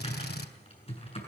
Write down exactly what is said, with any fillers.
(no speech)